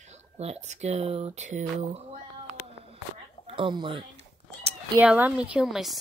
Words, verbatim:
Let's go to... Oh my... Yeah, let me kill myself.